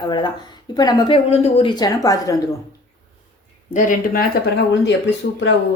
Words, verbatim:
அவ்வளோதான். இப்போ நம்ம போய் உளுந்து ஊறிச்சானு பார்த்துட்டு வந்துடுவோம். இந்த ரெண்டு மணி நேரத்தில் பாருங்கள் உளுந்து எப்படி சூப்பராக ஊ